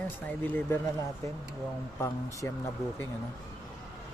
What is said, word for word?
Na-deliver na natin yung pang siyam na booking, ano.